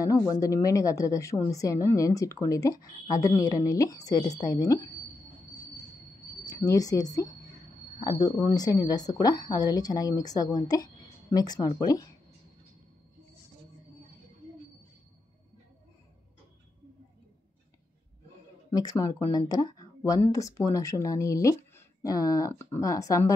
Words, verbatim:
ನಾನು ಒಂದು ನಿಂಬೆಹಣ್ಣು ಗಾತ್ರದಷ್ಟು ಹುಣಸೆಹಣ್ಣನ್ನು ನೆನೆಸಿಟ್ಕೊಂಡಿದ್ದೆ, ಅದರ ನೀರನ್ನು ಇಲ್ಲಿ ಸೇರಿಸ್ತಾ ಇದ್ದೀನಿ. ನೀರು ಸೇರಿಸಿ ಅದು ಹುಣಸೆಹಣ್ಣಿನ ರಸ ಕೂಡ ಅದರಲ್ಲಿ ಚೆನ್ನಾಗಿ ಮಿಕ್ಸ್ ಆಗುವಂತೆ ಮಿಕ್ಸ್ ಮಾಡ್ಕೊಳ್ಳಿ. ಮಿಕ್ಸ್ ಮಾಡ್ಕೊಂಡ ನಂತರ ಒಂದು ಸ್ಪೂನಷ್ಟು ನಾನು ಇಲ್ಲಿ ಸಾಂಬಾರು